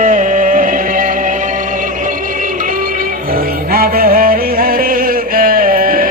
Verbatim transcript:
Hare Hare